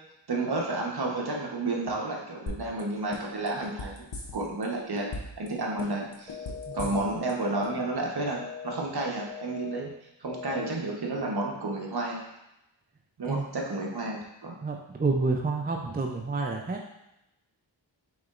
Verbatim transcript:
tương ớt và ăn không, tôi chắc là cũng biến tấu lại kiểu Việt Nam mình, nhưng mà cái lá hành thái cuộn với lại kia anh thích ăn món đấy. Còn món em vừa nói nghe nó lạ phết rồi, nó không cay hả? Anh nghĩ đấy không cay, chắc nhiều khi nó là món của người Hoa đúng không? Chắc của người Hoa. Ừ, người Hoa không, từ người Hoa là hết.